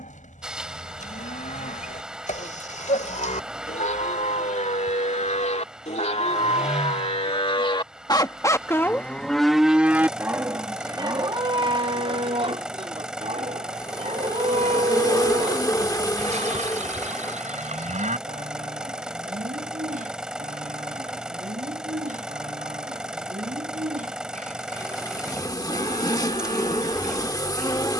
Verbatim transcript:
(no speech)